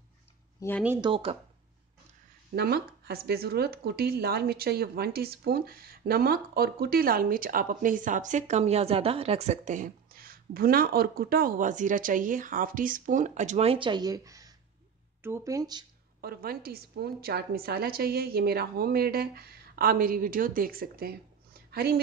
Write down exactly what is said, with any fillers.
यानी दो कप। नमक हस्बे ज़रूरत, कुटी लाल मिर्च चाहिए वन टीस्पून। नमक और कुटी लाल मिर्च आप अपने हिसाब से कम या ज़्यादा रख सकते हैं। भुना और कुटा हुआ ज़ीरा चाहिए हाफ टी स्पून। अजवाइन चाहिए टू पिंच और वन टीस्पून चाट मसाला चाहिए। ये मेरा होममेड है, आप मेरी वीडियो देख सकते हैं। हरी